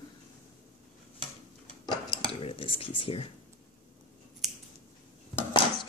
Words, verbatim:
Get rid of this piece here. Just